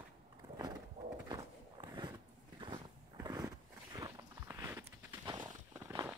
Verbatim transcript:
(no speech)